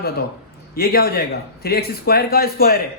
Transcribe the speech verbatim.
बताओ ये क्या हो जाएगा, थ्री एक्स स्क्वायर का स्क्वायर है